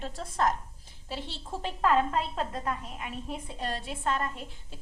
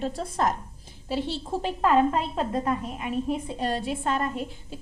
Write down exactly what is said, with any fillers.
चं सार. तर ही खूप एक पारंपरिक पद्धत आहे आणि हे जे सार आहे ते